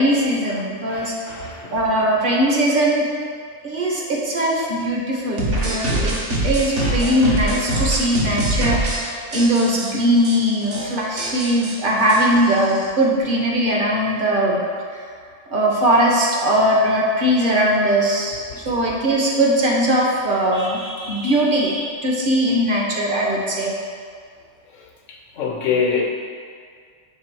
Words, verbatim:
rainy season because uh, rainy season is itself beautiful. It is very nice to see nature in those greeny, flashy, uh, having uh, good greenery around the uh, forest or uh, trees around us. So it gives good sense of uh, beauty to see in nature, I would say. Okay.